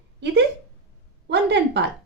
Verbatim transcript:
இது ஒன்றன் பால்.